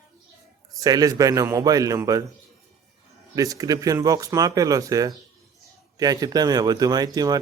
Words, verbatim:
શૈલેષભાઈનો mobile number description બોક્સમાં આપેલો છે, ત્યાંથી તમે વધુ માહિતી માટે